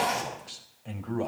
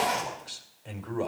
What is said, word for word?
dogs and grew up.